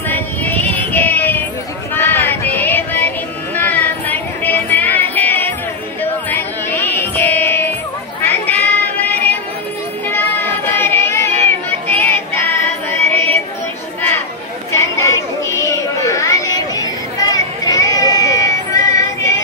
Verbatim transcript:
ಮಲ್ಲಿಗೆ ಮಾದೇವ ನಿಮ್ಮ ಮಂಡೆ ಮೇಲೆ ದುಂಡು ಮಲ್ಲಿಗೆ ಅಂದಾವರೆ ಮುಂದಾವರೆ ಮತ್ತೆ ತಾವರೆ ಪುಷ್ಪ ಚಂದಕ್ಕಿ ಮಾಲೆ